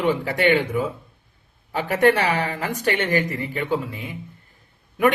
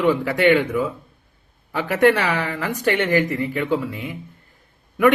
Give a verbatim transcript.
ಒಂದು ಕತೆ ಹೇಳಿದ್ರು. ಆ ಕತೆನ ನನ್ನ ಸ್ಟೈಲಲ್ಲಿ ಹೇಳ್ತೀನಿ, ಕೇಳ್ಕೊಂಬನ್ನಿ.